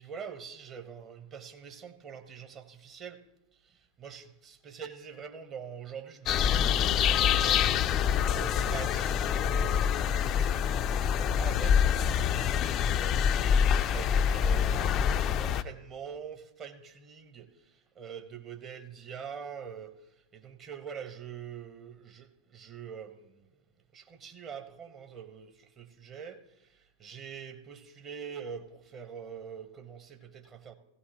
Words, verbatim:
Puis voilà, aussi, j'avais une passion naissante pour l'intelligence artificielle. Moi, je suis spécialisé vraiment dans... Aujourd'hui, je me... entraînement, fine-tuning euh, de modèles d'I A. Euh, et donc, euh, voilà, je, je, je, euh, je continue à apprendre hein, sur ce sujet. J'ai postulé euh, pour faire euh, commencer peut-être à faire